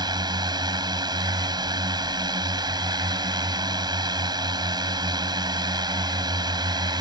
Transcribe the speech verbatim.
(no speech)